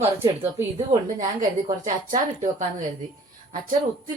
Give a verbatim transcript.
പറിച്ചെടുത്തു. അപ്പൊ ഇതുകൊണ്ട് ഞാൻ കരുതി കുറച്ച് അച്ചാർ ഇട്ട് വെക്കാന്ന് കരുതി. അച്ചാർ ഒത്തിരി